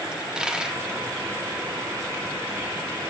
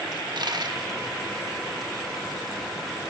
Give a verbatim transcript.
(no speech)